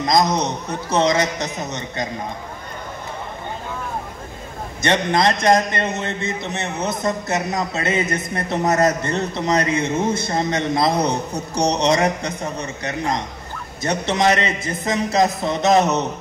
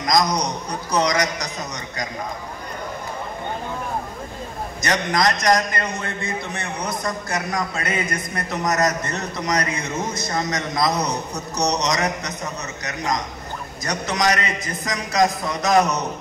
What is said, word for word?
ना हो खुद को औरत तस्वर करना। जब ना चाहते हुए भी तुम्हें वो सब करना पड़े जिसमें तुम्हारा दिल तुम्हारी रूह शामिल ना हो, खुद को औरत तस्वर करना। जब तुम्हारे जिस्म का सौदा हो